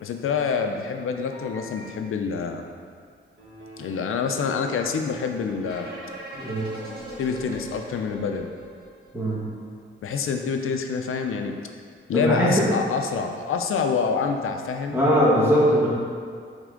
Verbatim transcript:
بس انت بقى بتحب بدري اكتر ولا مثلا بتحب ال ال- انا مثلا انا كياسين بحب ال- تيبل تنس اكتر من البدل. مم. بحس ان التيبل تنس كده فاهم يعني طب لعبة بحس. اسرع اسرع اسرع وامتع فاهم. اه بالظبط.